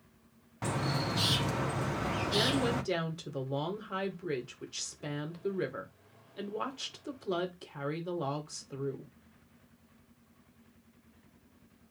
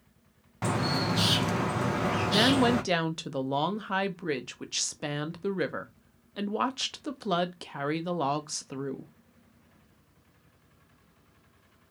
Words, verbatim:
Nan went down to the long high bridge which spanned the river and watched the flood carry the logs through.